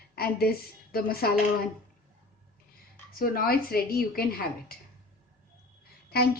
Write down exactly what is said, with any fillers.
and this the masala one. So now it's ready, you can have it. Thank you.